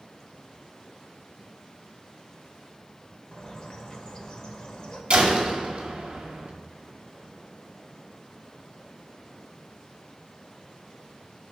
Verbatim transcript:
(no speech)